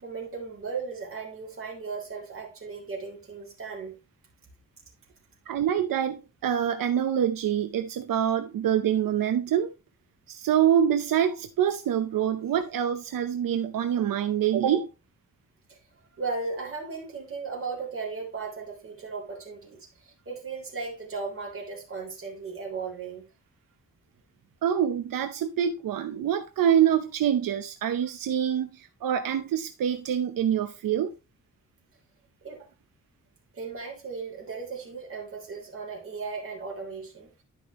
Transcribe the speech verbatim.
Momentum builds and you find yourself actually getting things done. I like that uh, analogy. It's about building momentum. So, besides personal growth, what else has been on your mind lately? Well, I have been thinking about a career path and the future opportunities. It feels like the job market is constantly evolving. Oh, that's a big one. What kind of changes are you seeing or anticipating in your field? In, in my field, there is a huge emphasis on A I and automation.